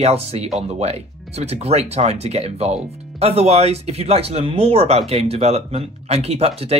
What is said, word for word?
P L C on the way, so it's a great time to get involved. Otherwise, if you'd like to learn more about game development and keep up to date